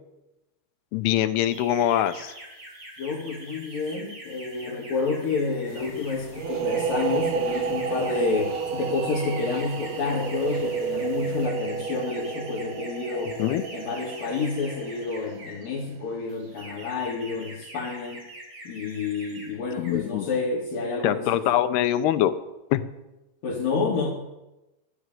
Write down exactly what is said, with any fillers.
Bien, bien, ¿y tú cómo vas? Yo, pues muy bien. Eh, recuerdo que de la última vez que conversamos teníamos un par de, de cosas que queríamos tocar. Recuerdo que te llamó mucho la atención el hecho pues, de que he vivido Ujú. en varios países, he vivido en, en México, he vivido en Canadá, he vivido en España. Y, y bueno, pues no sé si hay ¿Te algo has trotado específico. medio mundo? Pues no, no.